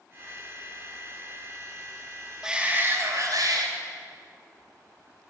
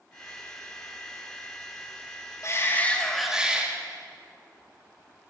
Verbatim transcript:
(no speech)